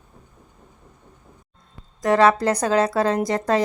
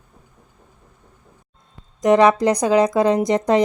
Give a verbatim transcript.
तर आपल्या सगळ्या करंज्या तयार